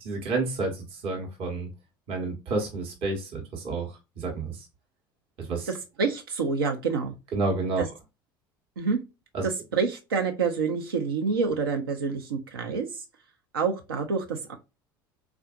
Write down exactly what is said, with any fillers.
diese Grenze halt sozusagen von meinem Personal Space so etwas auch, wie sagt man das? Etwas Das bricht so, ja, genau. genau, Das genau. mhm. Also Das bricht deine persönliche Linie oder deinen persönlichen Kreis, auch dadurch, dass